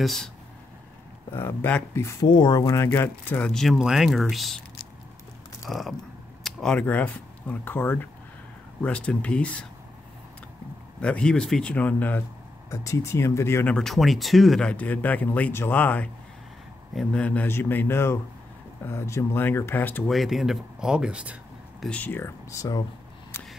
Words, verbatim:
this uh, back before when I got uh, Jim Langer's um, autograph on a card. Rest in peace. That he was featured on uh, a T T M video number twenty-two that I did back in late July, and then, as you may know, uh, Jim Langer passed away at the end of August this year. So